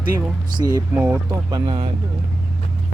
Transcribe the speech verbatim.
Di oh, si Moto panalo.